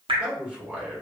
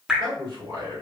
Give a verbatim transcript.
That was wired.